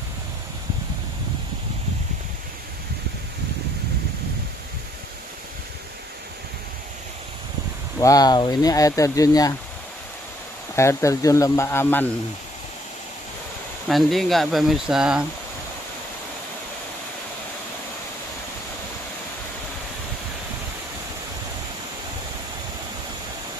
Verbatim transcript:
Wow, ini air terjunnya, air terjun Lembah Aman. Mandi nggak pemirsa?